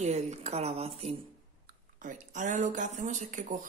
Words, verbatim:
y el calabacín. A ver, ahora lo que hacemos es que cogemos